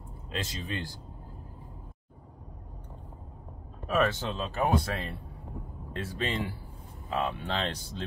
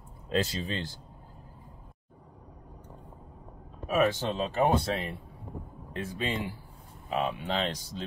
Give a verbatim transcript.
S U Vs. All right, so like I was saying, it's been um, nice living